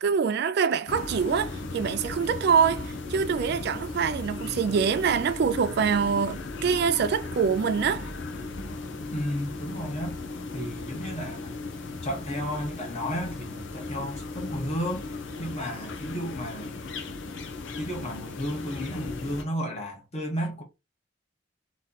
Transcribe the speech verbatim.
cái mùi nó gây bạn khó chịu á thì bạn sẽ không thích thôi. Chứ tôi nghĩ là chọn nước hoa thì nó cũng sẽ dễ, mà nó phụ thuộc vào cái sở thích của mình á. Ừ, đúng rồi á. Thì giống như là chọn theo như bạn nói á, thì chọn theo sở thích mùi hương. Nhưng mà ví dụ mà ví dụ mà mùi hương, tôi nghĩ là mùi hương nó gọi là tươi mát của